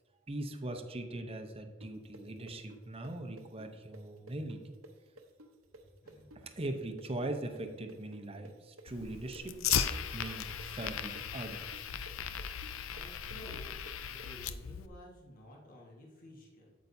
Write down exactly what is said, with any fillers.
Peace was treated as a duty. Leadership now required humility. Every choice affected many lives. True leadership means serving others. So, the training was not only physical,